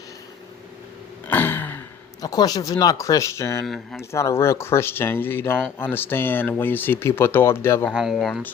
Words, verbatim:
Of course, if you're not Christian, if you're not a real Christian, you don't understand when you see people throw up devil horns.